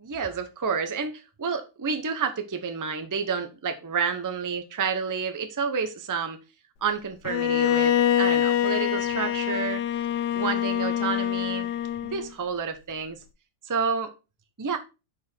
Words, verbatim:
Yes, of course. And well, we do have to keep in mind they don't like randomly try to leave. It's always some unconformity with, I don't know, political structure, wanting autonomy, this whole lot of things. So, yeah,